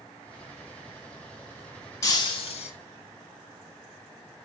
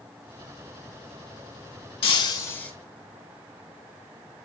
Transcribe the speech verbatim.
(no speech)